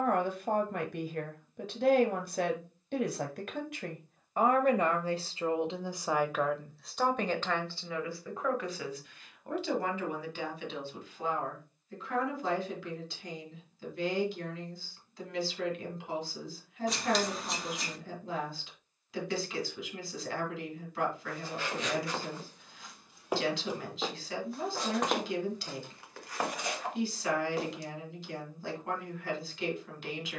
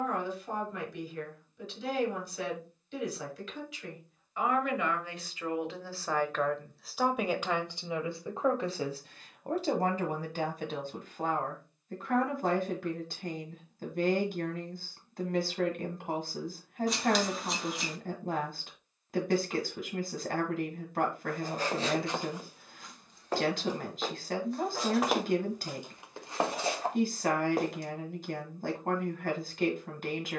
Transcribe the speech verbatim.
Tomorrow the fog might be here, but to day, one said, "It is like the country." Arm in arm they strolled in the side garden, stopping at times to notice the crocuses, or to wonder when the daffodils would flower. The crown of life had been attained; the vague yearnings, the misread impulses, had found accomplishment at last. The biscuits which Missus Aberdeen had brought for him up from Anderson's. "Gentlemen," she said, "must learn to give and take." He sighed again and again, like one who had escaped from danger.